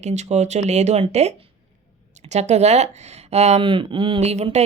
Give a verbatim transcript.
ఎక్కించుకోవచ్చు. లేదు అంటే చక్కగా ఇవి ఉంటాయి